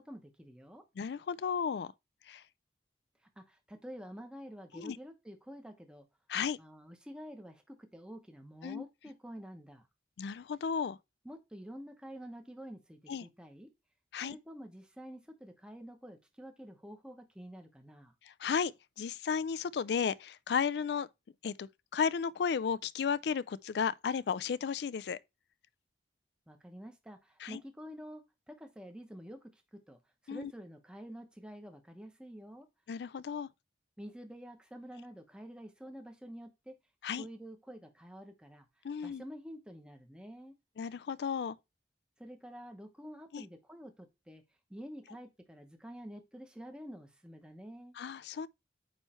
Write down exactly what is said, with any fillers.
こともできるよ。なるほど。あ、例えばアマガエルはゲロええ。ゲロっていう声だけど、はい。ああ、ウシガエルは低くて大きなうん、モーっていう声なんだ。なるほど。もっといろんなカエルの鳴き声について知ええ、りたい？そはい。れとも実際に外でカエルの声を聞き分ける方法が気になるかな？はい、実際に外でカエルのえっと、カエルの声を聞き分けるコツがあれば教えて欲しいです。わかりました。はい。鳴き声の高さやリズムをよく聞くと、うん、それぞれのカエルの違いがわかりやすいよ。なるほど。水辺や草むらなどカエルがいそうな場所によって聞はい。こえる声が変わるから、うん、場所もヒントになるね。なるほど。それから録音アプええ、リで声を取って家に帰ってから図鑑やネットで調べるのもおすすめだね。ああ、そう